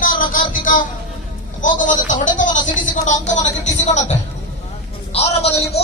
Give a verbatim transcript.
ಕಾರ್ತಿಕ ಹೋಗುವಂತಹ ಹೊಡೆತವನ್ನು ಸಿಡಿಸಿಕೊಂಡು ಅಂಕವನ್ನು ಗಿಟ್ಟಿಸಿಕೊಂಡಂತೆ ಆರಂಭದಲ್ಲಿ